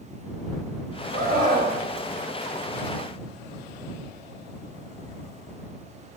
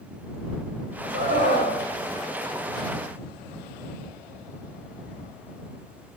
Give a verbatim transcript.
(no speech)